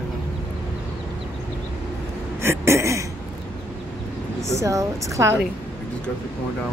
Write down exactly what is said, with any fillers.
So it's cloudy. We just got the going down.